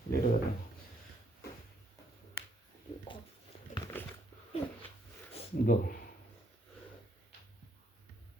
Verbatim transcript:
Go.